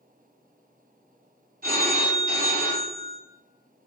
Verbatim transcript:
(no speech)